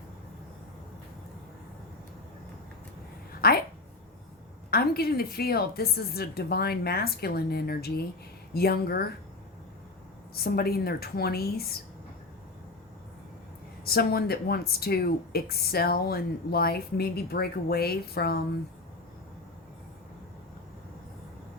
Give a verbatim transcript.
I, I'm getting the feel this is the divine masculine energy, younger, somebody in their twenties, someone that wants to excel in life, maybe break away from